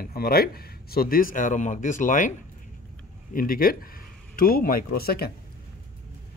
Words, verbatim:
Am I right? So this arrow mark, this line indicate two microsecond.